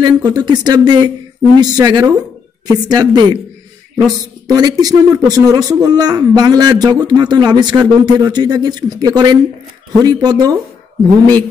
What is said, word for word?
কত খ্রিস্টাব্দে? উনিশশো এগারো খ্রিস্টাব্দে। তোমাদের একত্রিশ নম্বর প্রশ্ন, রসগোল্লা বাংলার জগৎ মাতন আবিষ্কার গ্রন্থের রচয়িতা কে করেন? হরিপদ ভৌমিক।